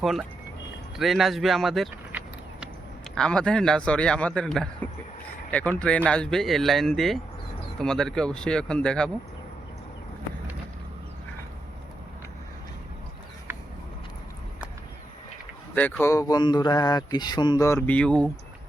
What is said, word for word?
এখন ট্রেন আসবে আমাদের আমাদের না সরি আমাদের না এখন ট্রেন আসবে এই লাইন দিয়ে, তোমাদেরকে অবশ্যই এখন দেখাবো। দেখো বন্ধুরা কি সুন্দর ভিউ।